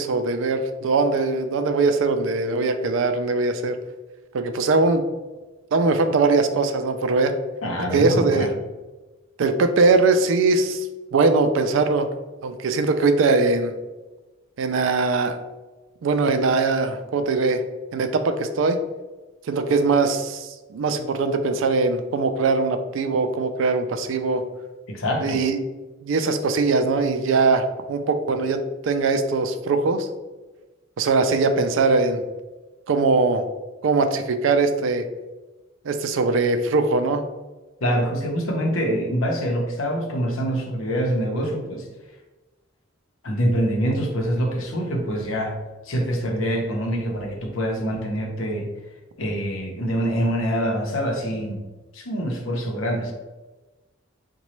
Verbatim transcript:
o de ver dónde, dónde voy a hacer, dónde me voy a quedar, dónde voy a hacer. Porque pues aún, aún me faltan varias cosas, ¿no? Por ver. Ah, Porque eso de, del P P R sí es bueno pensarlo, aunque siento que ahorita en, en la, bueno, en la, ¿cómo te diré? En la etapa que estoy, siento que es más, más importante pensar en cómo crear un activo, cómo crear un pasivo exacto. y, y esas cosillas, ¿no? Y ya un poco cuando ya tenga estos flujos, pues ahora sí ya pensar en cómo, cómo masificar este, este sobreflujo, ¿no? Claro, sí, justamente en base a lo que estábamos conversando sobre ideas de negocio, pues, ante emprendimientos, pues es lo que surge, pues ya cierta estabilidad económica para que tú puedas mantenerte eh, de una, de manera avanzada sin, sin un esfuerzo grande.